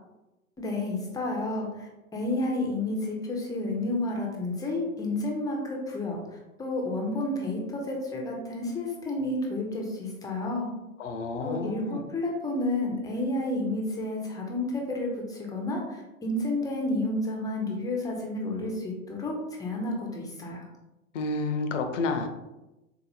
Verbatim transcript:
네, 있어요. 에이아이 이미지 표시 의무화라든지 인증마크 부여, 또 원본 데이터 제출 같은 시스템이 도입될 수 있어요. 또 일부 어, 플랫폼은 에이아이 이미지에 자동 태그를 붙이거나 인증된 이용자만 리뷰 사진을 올릴 수 있도록 제한하고도 있어요. 음, 그렇구나.